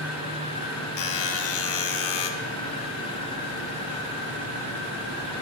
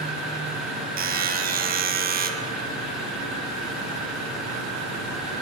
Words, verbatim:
(no speech)